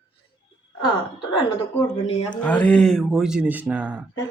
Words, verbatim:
আ তো রান্না তো করবেনই আপনি। আরে ওই জিনিস না।